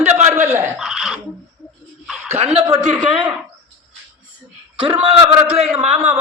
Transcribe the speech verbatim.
இந்த பார்வையில கண்ணை பொத்திருக்கேன். திருமாலாபுரத்துல எங்க மாமா